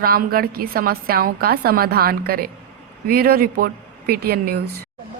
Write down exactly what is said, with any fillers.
रामगढ़ की समस्याओं का समाधान करे। Bureau report, PTN news.